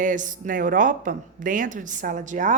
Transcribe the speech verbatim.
na Europa, dentro de sala de aula,